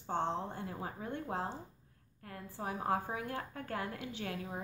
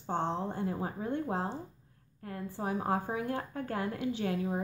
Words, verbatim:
fall and it went really well. And so I'm offering it again in January.